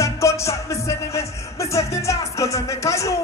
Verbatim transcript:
That gunshot me send me, me set the last gun and make a you.